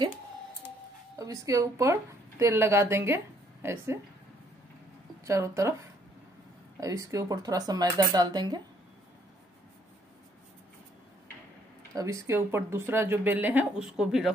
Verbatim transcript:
अब इसके ऊपर तेल लगा देंगे ऐसे चारों तरफ। अब इसके ऊपर थोड़ा सा मैदा डाल देंगे। अब इसके ऊपर दूसरा जो बेले हैं उसको भी रख